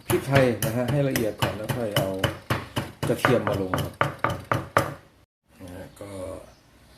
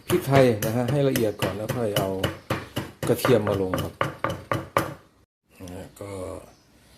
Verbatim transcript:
พริกไทยนะฮะให้ละเอียดก่อนแล้วค่อยเอากระเทียมมาลงครับนะฮะก็